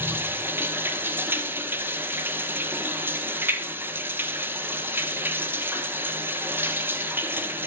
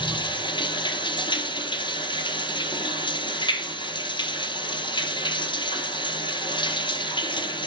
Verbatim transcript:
(no speech)